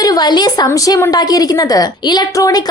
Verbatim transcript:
ഒരു വലിയ സംശയം ഉണ്ടാക്കിയിരിക്കുന്നത് ഇലക്ട്രോണിക്